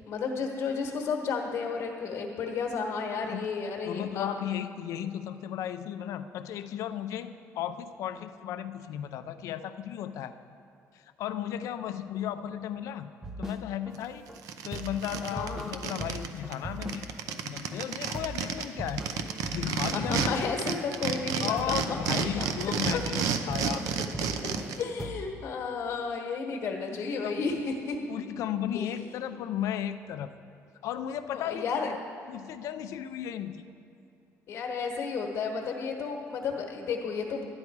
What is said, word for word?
मतलब जिस जो जिसको सब जानते हैं और एक एक बढ़िया सा, हाँ यार ये अरे ये दोनों तो आप हाँ। यही यही तो सबसे बड़ा इशू है ना। अच्छा एक चीज और, मुझे ऑफिस पॉलिटिक्स के बारे में कुछ नहीं पता था कि ऐसा कुछ भी होता है। और मुझे क्या, बस मुझे ऑफर लेटर मिला तो मैं तो हैप्पी था ही। तो एक बंदा था, वो बोलता भाई दिखाना हमें, देखो देखो यार देखने में क्या है, दिखा दिया हाँ, मैंने। ऐसे तो कोई नहीं और करता। भाई वो मैंने दिखाया, हाँ, यही नहीं करना चाहिए भाई। पूरी कंपनी एक तरफ और मैं एक तरफ, और मुझे पता भी नहीं यार है उससे जंग छिड़ी हुई है इनकी। यार ऐसे ही होता है, मतलब ये तो मतलब देखो ये तो